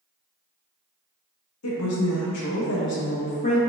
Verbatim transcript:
It was natural that his mold friend